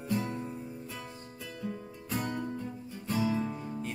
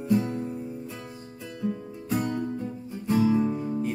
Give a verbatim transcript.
(no speech)